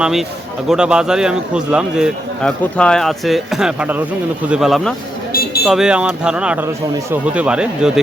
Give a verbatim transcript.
আমি গোটা বাজারে আমি খুঁজলাম যে কোথায় আছে ফাটা রসুন, কিন্তু খুঁজে পেলাম না। তবে আমার ধারণা আঠারোশো উনিশশো হতে পারে। যদি